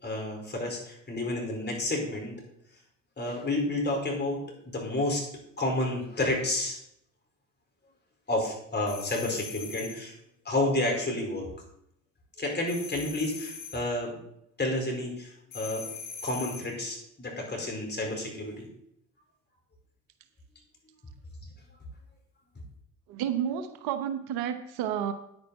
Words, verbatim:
uh, for us, and even in the next segment, uh, we'll, we'll talk about the most common threats of uh, cybersecurity and how they actually work. Can, can you can you please uh, tell us any uh, common threats that occurs in cybersecurity? The most common threats. Uh,